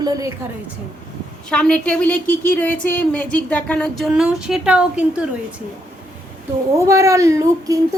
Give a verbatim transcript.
লেখা রয়েছে। সামনে টেবিলে কি কি রয়েছে ম্যাজিক দেখানোর জন্য সেটাও কিন্তু রয়েছে। তো ওভারঅল লুক কিন্তু